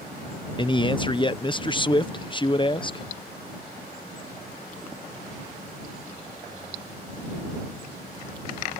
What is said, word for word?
Any answer yet, Mister Swift, she would ask.